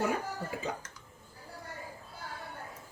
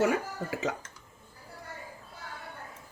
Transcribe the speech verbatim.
போனால் போட்டுக்கலாம்.